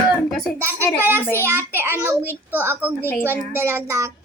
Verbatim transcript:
Kasi, dati pala si ate, ano, grade po ako, grade one talaga.